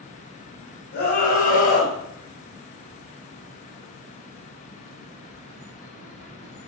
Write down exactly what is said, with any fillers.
(no speech)